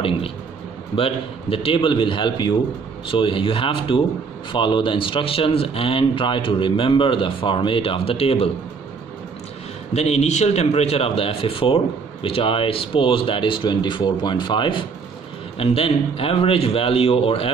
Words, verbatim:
accordingly. But the table will help you, so you have to follow the instructions and try to remember the format of the table. Then initial temperature of the F A four, which I suppose that is twenty-four point five, and then average value or